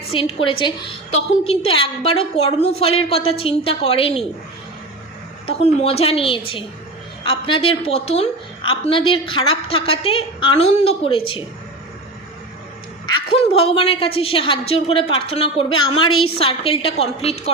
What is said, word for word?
Send করেছে তখন কিন্তু একবারও কর্মফলের কথা চিন্তা করেনি, তখন মজা নিয়েছে। আপনাদের পতন, আপনাদের খারাপ থাকাতে আনন্দ করেছে। এখন ভগবানের কাছে সে হাত জোর করে প্রার্থনা করবে আমার এই সার্কেলটা কমপ্লিট